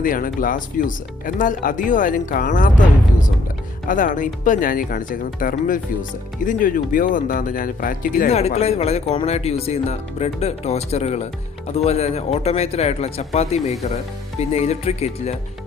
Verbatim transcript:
ാണ് glass fuse. എന്നാൽ അധികം ആരും കാണാത്ത ഒരു ഫ്യൂസ് ഉണ്ട്. അതാണ് ഇപ്പം ഞാൻ ഈ കാണിച്ചേക്കുന്നത് തെർമൽ ഫ്യൂസ്. ഇതിൻ്റെ ഒരു ഉപയോഗം എന്താണെന്ന് ഞാൻ പ്രാക്ടിക്കലി അടുക്കളയിൽ വളരെ കോമൺ ആയിട്ട് യൂസ് ചെയ്യുന്ന ബ്രെഡ് ടോസ്റ്ററുകൾ, അതുപോലെ തന്നെ ഓട്ടോമേറ്റഡ് ആയിട്ടുള്ള ചപ്പാത്തി മേക്കർ, പിന്നെ ഇലക്ട്രിക് കെറ്റിൽ,